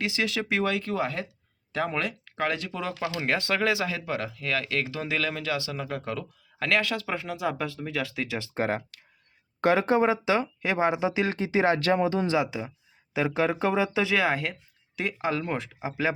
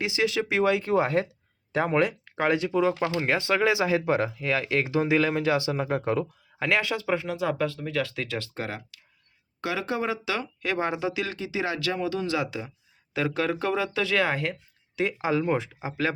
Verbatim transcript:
T C एसचे P Y Q आहेत, त्यामुळे काळजीपूर्वक पाहून घ्या. सगळेच आहेत बरं, हे एक दोन दिले म्हणजे असं नका करू. आणि अशाच प्रश्नांचा अभ्यास तुम्ही जास्तीत जास्त करा. कर्कवृत्त हे भारतातील किती राज्यामधून जातं? तर कर्कवृत्त जे आहे ते ऑलमोस्ट आपल्या